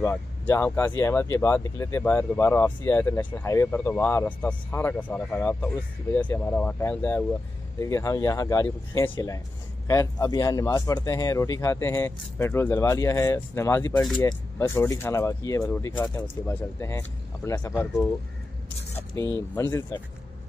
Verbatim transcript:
जहाँ हम काजी अहमद के बाद निकले थे बाहर, दोबारा वापसी आए थे नेशनल हाईवे पर, तो वहाँ रास्ता सारा का सारा ख़राब था, उस वजह से हमारा वहाँ टाइम ज़ाया हुआ, लेकिन हम यहाँ गाड़ी को खींच के लाएँ। खैर अब यहाँ नमाज़ पढ़ते हैं, रोटी खाते हैं, पेट्रोल डलवा लिया है, नमाज ही पढ़ ली है, बस रोटी खाना बाकी है, बस रोटी खाते हैं, उसके बाद चलते हैं अपना सफ़र को अपनी मंजिल तक।